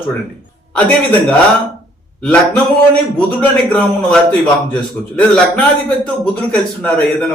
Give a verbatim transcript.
చూడండి. అదేవిధంగా లగ్నంలోని బుధుడు అనే గ్రహం ఉన్న వారితో వివాహం చేసుకోవచ్చు. లేదా లగ్నాధిపతితో బుధుడు కలిసి ఉన్నారా ఏదైనా